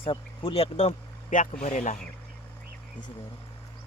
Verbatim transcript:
सब फुल एकदम पॅक भरेला आहे. दिसत आहे.